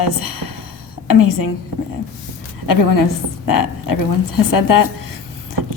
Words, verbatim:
was amazing. Everyone knows that. Everyone has said that.